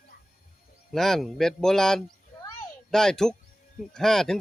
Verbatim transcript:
นั่นเบ็ดโบราณได้ทุกห้าถึง